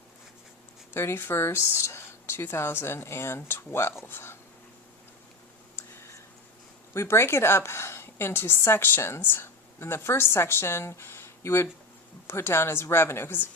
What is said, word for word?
thirty-first, two thousand twelve. We break it up into sections. In the first section, you would put down as revenue, because